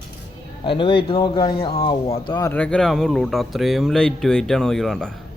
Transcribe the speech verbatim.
അതിൻ്റെ വെയിറ്റ് നോക്കുകയാണെങ്കിൽ ആ ഓ അത് അര ഗ്രാമേ ഉള്ളൂ കേട്ടോ. അത്രയും ലൈറ്റ് വെയിറ്റ് ആണ് നോക്കി വേണ്ട.